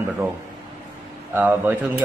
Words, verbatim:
Pro à, với thương hiệu